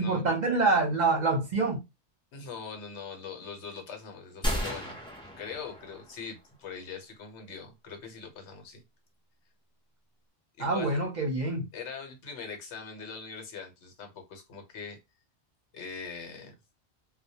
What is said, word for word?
importante es la, la, la opción. No, no, no, lo- los dos lo pasamos, eso fue lo bueno. Creo, creo, sí, por ahí ya estoy confundido. Creo que sí lo pasamos, sí. Ah, Igual, bueno, qué bien. era el primer examen de la universidad, entonces tampoco es como que eh,